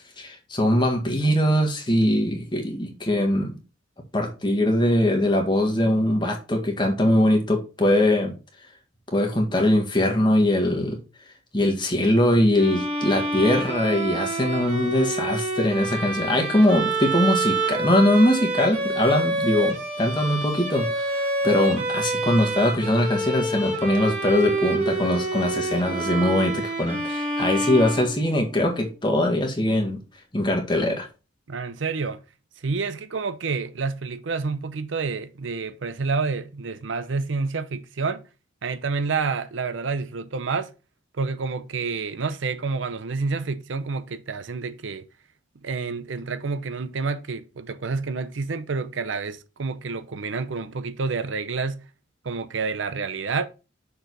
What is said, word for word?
Son vampiros y, y que mm, a partir de, de la voz de un vato que canta muy bonito puede, puede juntar el infierno y el, y el cielo y el- la tierra y hacen un desastre en esa canción. Hay como tipo musical, no, no es musical, hablan, digo, cantan muy poquito, pero así cuando estaba escuchando la canción se me ponían los pelos de punta con, los, con las escenas así muy bonitas que ponen. Ahí sí vas al cine, creo que todavía siguen en cartelera. Ah, en serio. Sí, es que como que las películas un poquito de, de por ese lado de, de más de ciencia ficción, a mí también la, la verdad la disfruto más, porque como que, no sé, como cuando son de ciencia ficción, como que te hacen de que en- entrar como que en un tema que, o de cosas que no existen, pero que a la vez como que lo combinan con un poquito de reglas como que de la realidad.